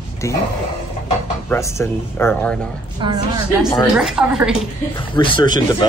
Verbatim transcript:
D? Rest in, or R and R? R and R, rest in recovery. Research and development.